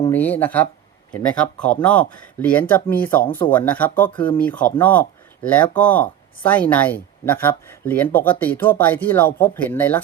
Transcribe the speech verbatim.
ตรงนี้นะครับเห็นไหมครับขอบนอกเหรียญจะมีสองส่วนนะครับก็คือมีขอบนอกแล้วก็ไส้ในนะครับเหรียญปกติทั่วไปที่เราพบเห็นในลักษณะ